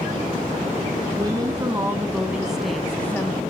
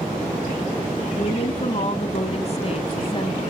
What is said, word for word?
Women from all the Golden States assembled.